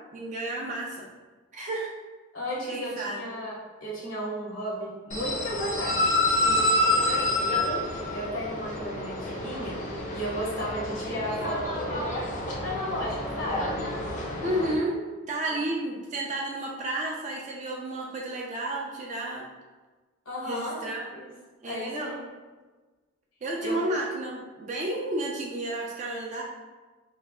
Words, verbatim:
Ninguém amassa. Antes Quem eu sabe? tinha, eu tinha um hobby muito fantástico que meu tio tinha tido. Eu tenho uma câmera antiguinha e eu gostava de tirar foto do meu analógico, sabe? Uhum. Tá ali, sentada numa praça, aí você viu alguma coisa legal, tirar, Aham, registrar. É é isso legal. aí. Eu tinha uma Eu, máquina bem antiguinha, acho que era da